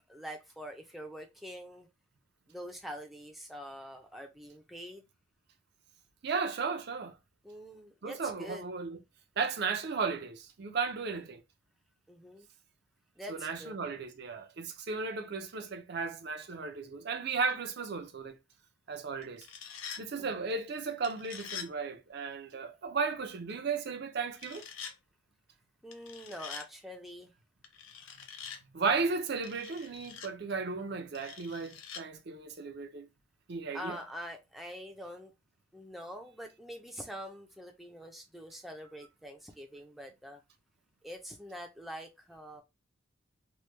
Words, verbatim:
like for if you're working, those holidays uh, are being paid. Yeah, sure, sure. Mm, Those that's are good. whole. That's national holidays. You can't do anything. Mm-hmm. So That's national good. holidays they are. It's similar to Christmas, like has national holidays goes, and we have Christmas also like as holidays. This is a it is a complete different vibe. And uh, a wild question: do you guys celebrate Thanksgiving? Mm, no, actually. Why is it celebrated? Any particular? I don't know exactly why Thanksgiving is celebrated. Any idea? Uh, I I don't know, but maybe some Filipinos do celebrate Thanksgiving, but uh, it's not like uh,